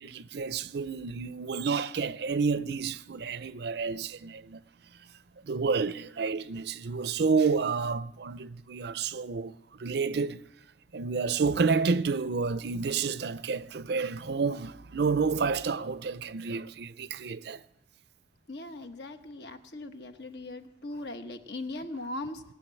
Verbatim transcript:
irreplaceable. You will not get any of these food anywhere else in, in the world, right? And it's, we're so uh, bonded, we are so related, and we are so connected to uh, the dishes that get prepared at home. No, no five star hotel can re- re- recreate that. Yeah, exactly. Absolutely, absolutely. You're too right. Like Indian moms